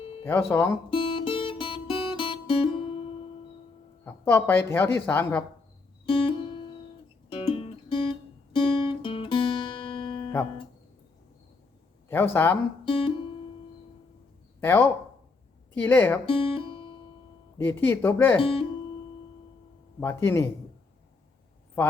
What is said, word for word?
แถวสองครับต่อไปแถวที่สามครับครับแถวสามแถวที่เล่ครับดีที่ตบเล่บาดที่นี่ฝา